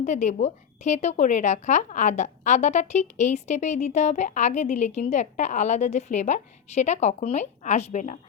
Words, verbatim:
দেব থেতো করে রাখা আদা। আদাটা ঠিক এই স্টেপেই দিতে হবে, আগে দিলে কিন্তু একটা আলাদা যে ফ্লেভার সেটা কখনোই আসবে না।